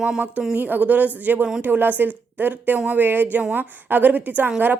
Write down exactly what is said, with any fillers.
मग तुम्ही अगोदरच जे बनवून ठेवलं असेल तर तेव्हा वेळेत जेव्हा अगरबत्तीचा अंगारा